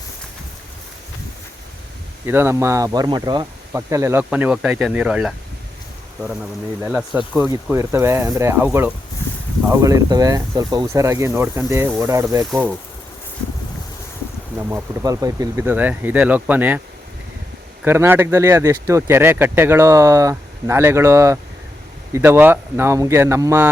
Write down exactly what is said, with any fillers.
ಇದು ನಮ್ಮ bore motor. ಪಕ್ಕದಲ್ಲಿ ಲೋಕಪನ್ನಿ ಹೋಗ್ತಾಯಿದೆ ನೀರು ಹಳ್ಳ. ತೋರಣ ಬನ್ನಿ. ಇಲ್ಲೆಲ್ಲ ಸತ್ಕು ಗಿತ್ಕು ಇರ್ತವೆ, ಅಂದರೆ ಹಾವುಗಳು ಹಾವುಗಳು ಇರ್ತವೆ. ಸ್ವಲ್ಪ ಹುಷಾರಾಗಿ ನೋಡ್ಕೊಂಡು ಓಡಾಡಬೇಕು. ನಮ್ಮ ಫುಟ್ಬಾಲ್ ಪೈಪ್ ಇಲ್ಲಿ ಬಿದ್ದದೆ. ಇದೇ ಲೋಕಪನ್ನಿ. ಕರ್ನಾಟಕದಲ್ಲಿ ಅದೆಷ್ಟು ಕೆರೆ ಕಟ್ಟೆಗಳು ನಾಲೆಗಳು ಇದ್ದಾವೋ ನಮಗೆ ನಮ್ಮ